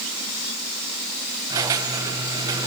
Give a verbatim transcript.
(no speech)